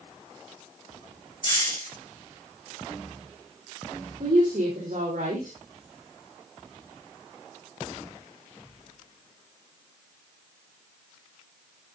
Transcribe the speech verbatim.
Will you see if it is all right?